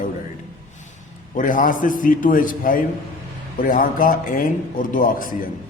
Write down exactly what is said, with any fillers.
और यहाँ से सी टू एच फाइव और यहाँ का एन और दो ऑक्सीजन।